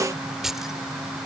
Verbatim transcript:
(no speech)